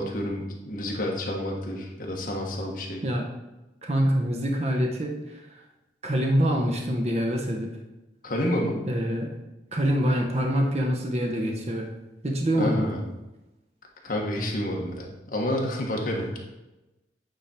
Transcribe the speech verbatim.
Atıyorum müzik aleti çalmaktır ya da sanatsal bir şey. Ya kanka müzik aleti kalimba almıştım bir heves edip. Kalimba mı? Ee, kalimba yani parmak piyanosu diye de geçiyor. Hiç Ha. duymadın mı? Kanka hiç duymadım ya. Ama bakarım.